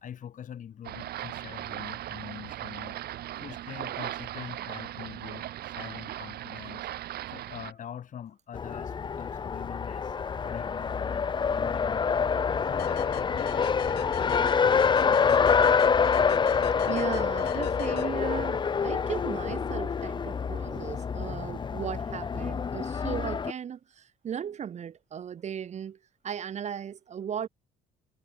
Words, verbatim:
I focus on improvement instead of running emotionally. So staying consistent help me build silent confidence. So uh, doubt from others becomes meaningless when I work on my own journey. So that awareness makes me more confident in every decision. Yeah, the failure, I give myself time to process uh, what happened uh, so I can learn from it. Uh, then I analyze uh, what